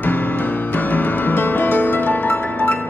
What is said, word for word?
(no speech)